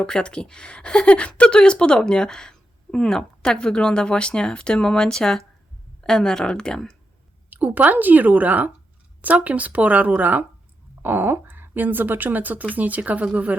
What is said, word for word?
kwiatki. To tu jest podobnie. No, tak wygląda właśnie w tym momencie Emerald Gem. U Pandzi rura, całkiem spora rura. O, więc zobaczymy, co to z niej ciekawego wyrośnie.